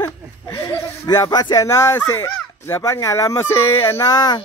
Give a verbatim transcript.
Dapat si ano, si... Dapat ngalan mo si ano...